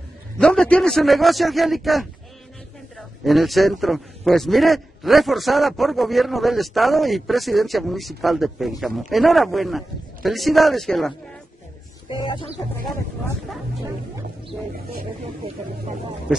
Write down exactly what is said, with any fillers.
¿Dónde tiene su negocio, Angélica? En el centro. En el centro. Pues mire, reforzada por gobierno del estado y presidencia municipal de Pénjamo. Enhorabuena. Felicidades, Gela. ¿Te hacemos entregar de tu acta? Pues